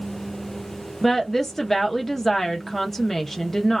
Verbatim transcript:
But this devoutly desired consummation did not